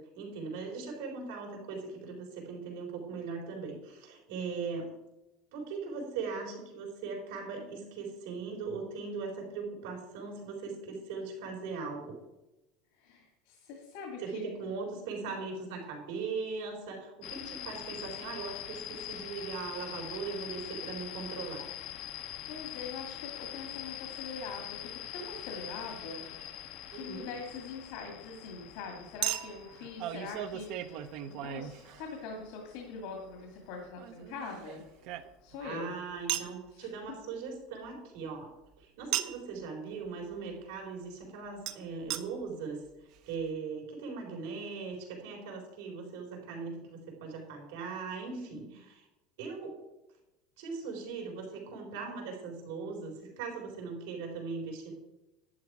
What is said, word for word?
Entendo, mas deixa eu perguntar outra coisa aqui para você, para entender um pouco melhor também. Eh, por que que você acha que você acaba esquecendo ou tendo essa preocupação se você esqueceu de fazer algo? Você sabe Você fica que com outros pensamentos na cabeça? O que que te faz pensar assim: "Ah, eu acho que eu esqueci de ligar a lavadora e vou descer para me controlar"? pois é, eu acho que o pensamento acelerado, eu fico tão acelerada que me dá Uhum. esses insights, assim, sabe, "Será que eu fiz? Oh, you still Será have the que" stapler thing playing. nossa, sabe aquela pessoa que sempre volta pra ver se a porta tá trancada? Okay. Sou eu. Ah, então te dar uma sugestão aqui, ó. Não sei se você já viu, mas no mercado existe aquelas, eh, lousas, eh, que tem magnética, tem aquelas que você usa caneta que você pode apagar, enfim. Eu te sugiro você comprar uma dessas lousas, e caso você não queira também investir